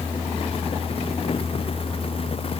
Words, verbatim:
(no speech)